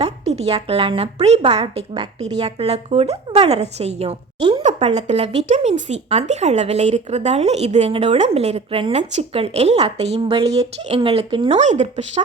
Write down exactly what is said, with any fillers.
பாக்டீரியாக்களான prebiotic பாக்டீரியாக்களை கூட வளர செய்யும். இந்த பழத்தில் விட்டமின் சி அதிக அளவில் இருக்கிறதால இது எங்களோட உடம்புல இருக்கிற நச்சுக்கள் எல்லாத்தையும் வெளியேற்றி எங்களுக்கு நோய் எதிர்ப்பு